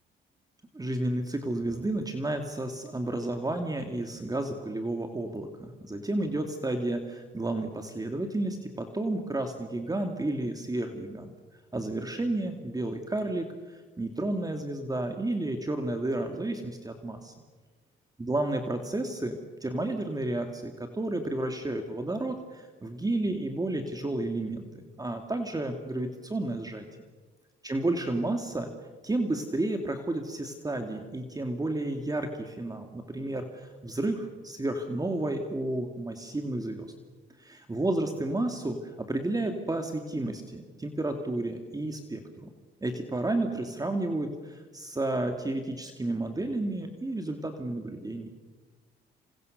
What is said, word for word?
Жизненный цикл звезды начинается с образования из газопылевого облака. Затем идет стадия главной последовательности, потом красный гигант или сверхгигант. А завершение — белый карлик, нейтронная звезда или черная дыра, в зависимости от массы. Главные процессы — термоядерные реакции, которые превращают водород в гелий и более тяжелые элементы, а также гравитационное сжатие. Чем больше масса, тем быстрее проходят все стадии и тем более яркий финал, например, взрыв сверхновой у массивных звезд. Возраст и массу определяют по осветимости, температуре и спектру. Эти параметры сравнивают с теоретическими моделями и результатами наблюдений.